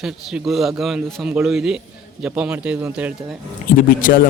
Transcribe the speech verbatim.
ಶ್ರೀ ಗುರು ರಾಘವೇಂದ್ರ ಸ್ವಾಮಿಗಳು ಇಲ್ಲಿ ಜಪ ಮಾಡ್ತಾಯಿದ್ರು ಅಂತ ಹೇಳ್ತಾರೆ. ಇದು ಬಿಚ್ಚಾಲ